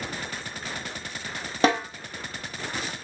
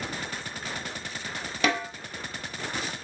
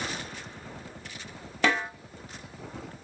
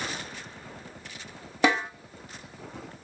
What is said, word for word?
(no speech)